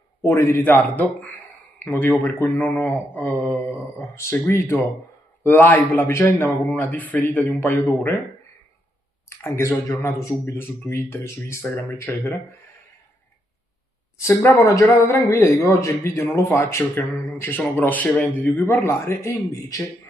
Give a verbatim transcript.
ore di ritardo, motivo per cui non ho eh, seguito live la vicenda, ma con una differita di un paio d'ore, anche se ho aggiornato subito su Twitter, su Instagram, eccetera. Sembrava una giornata tranquilla, dico oggi il video non lo faccio perché non ci sono grossi eventi di cui parlare, e invece